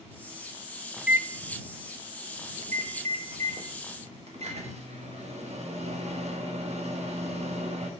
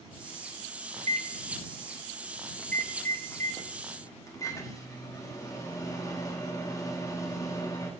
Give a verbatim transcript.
(no speech)